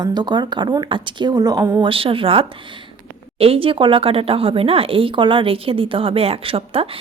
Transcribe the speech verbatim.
অন্ধকার, কারণ আজকে হলো অমাবস্যার রাত। এই যে কলা কাটাটা হবে না, এই কলা রেখে দিতে হবে এক সপ্তাহ।